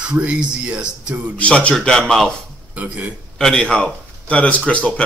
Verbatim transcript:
crazy ass dude. Shut your damn mouth. Okay. Anyhow, that is Crystal Pepsi.